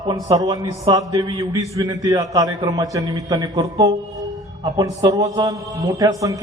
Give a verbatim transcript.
आपण सर्वांनी साथ द्यावी एवढीच विनंती या कार्यक्रमाच्या निमित्ताने करतो। आपण सर्वजण मोठ्या संख्येने